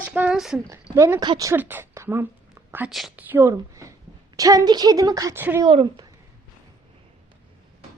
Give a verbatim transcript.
Başkansın. Beni kaçırt. Tamam. Kaçırtıyorum. Kendi kedimi kaçırıyorum.